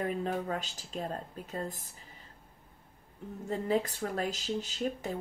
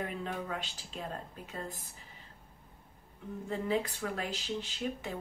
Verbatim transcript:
They're in no rush to get it, because the next relationship they